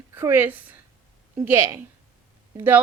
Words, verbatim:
Chris Gay. Those